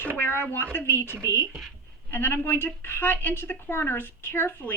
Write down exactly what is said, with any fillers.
to where I want the V to be, and then I'm going to cut into the corners carefully.